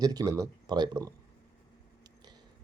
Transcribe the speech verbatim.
ജനിക്കുമെന്ന് പറയപ്പെടുന്നു.